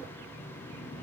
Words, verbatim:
(no speech)